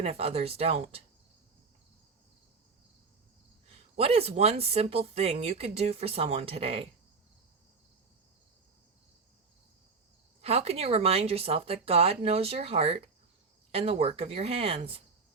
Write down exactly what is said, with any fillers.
if others don't. What is one simple thing you could do for someone today? How can you remind yourself that God knows your heart and the work of your hands?